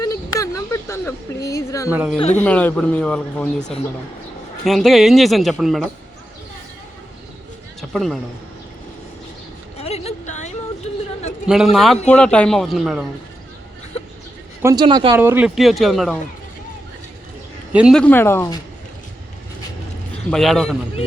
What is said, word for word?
దండం పెడతాను ప్లీజ్ రా మేడం. ఎందుకు మేడం ఇప్పుడు మీ వాళ్ళకి ఫోన్ చేశారు మేడం? నేను అంతగా ఏం చేశాను చెప్పండి మేడం, చెప్పండి మేడం. మేడం నాకు కూడా టైం అవుతుంది మేడం, కొంచెం నాకు ఆడ వరకు లిఫ్ట్ ఇవ్వచ్చు కదా మేడం. ఎందుకు మేడం భయాడోకండి మేడం.